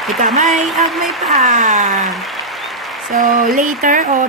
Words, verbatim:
May kamay ag may paa. So, later, o